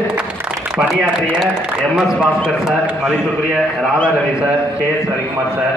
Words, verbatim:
பணியாற்றிய M S Bhaskar sir, மதிப்புக்குரிய Radha Ravi sir, K S Ravikumar sir,